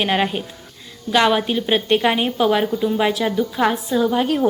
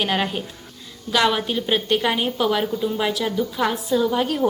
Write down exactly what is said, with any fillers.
येणार आहेत। गावातील प्रत्येकाने पवार कुटुंबाच्या दुःखात सहभागी हो